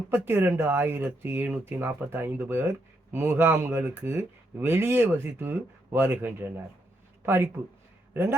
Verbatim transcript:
முப்பத்தி இரண்டு ஆயிரத்தி எழுநூற்றி நாற்பத்தி ஐந்து பேர் முகாம்களுக்கு வெளியே வசித்து வருகின்றனர். படிப்பு.